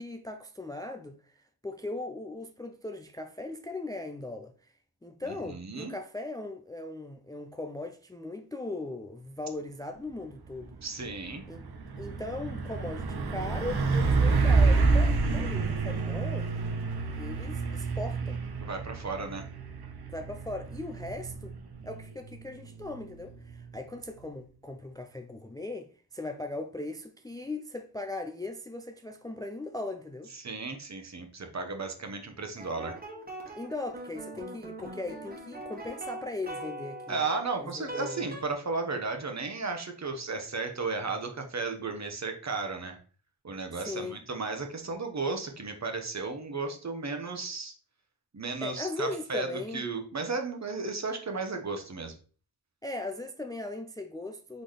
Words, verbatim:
está acostumado, porque o- o- os produtores de café, eles querem ganhar em dólar. Então, e o Uhum. café é um, é um, é um commodity muito valorizado no mundo todo. Sim. En- Então, um commodity caro, eles não ganham. Então, quando o café é bom, eles exportam, Vai pra fora, né? vai pra fora. E o resto é o que fica aqui que a gente toma, entendeu? Aí quando você como- compra um café gourmet, você vai pagar o preço que você pagaria se você estivesse comprando em dólar, entendeu? Sim, sim, sim. Você paga basicamente um preço em dólar. Em dólar, porque aí você tem que, porque aí tem que compensar pra eles vender aqui, né? Ah, não, com Eles não certeza. Assim, podem. para falar a verdade, eu nem acho que o- é certo ou errado o café gourmet ser caro, né? O negócio é Sim. muito mais a questão do gosto, que me pareceu um gosto menos É, menos às vezes café do que também, o. Mas é, mas isso eu acho que é mais é gosto mesmo. é, às vezes também, além de ser gosto,